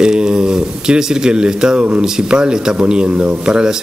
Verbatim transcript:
Eh, quiere decir que el Estado municipal está poniendo para la